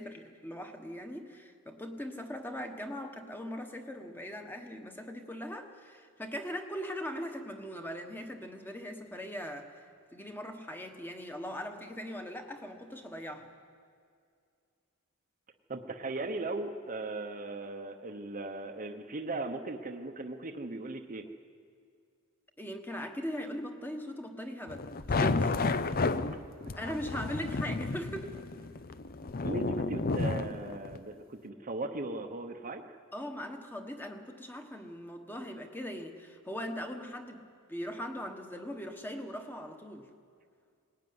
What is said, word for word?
لوحدي يعني، فكنت مسافره تبع الجامعه وكانت اول مره اسافر وبعيد عن اهلي المسافه دي كلها. فكانت هناك كل حاجه بعملها كانت مجنونه بقى، لان هي كانت بالنسبه لي هي سفريه تجيلي مره في حياتي يعني، الله اعلم تيجي تاني ولا لا، فما كنتش هضيعها. طب تخيلي لو آه الفيل ده ممكن كان ممكن ممكن يكون بيقول لك ايه؟ يمكن اكيد هيقول لي بطلي صوت وبطلي هبل، انا مش هعمل لك حاجه. انت كنت كنت بتصوتي وهو بيرفعك؟ اه ما انا اتخضيت، انا ما كنتش عارفه ان الموضوع هيبقى كده يعني. هو انت اول ما حد بيروح عنده عند الزلومه بيروح شايله ورفعه على طول.